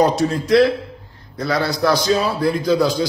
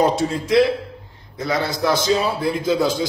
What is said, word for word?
Opportunité de l'arrestation d'un leader d'association